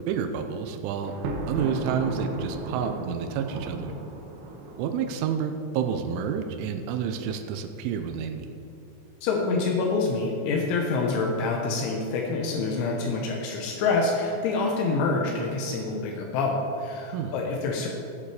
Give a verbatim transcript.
bigger bubbles, while other times they just pop when they touch each other. What makes some bubbles merge and others just disappear when they meet? So when two bubbles meet, if their films are about the same thickness and there's not too much extra stress, they often merge to make a single bigger bubble. Hmm. But if there's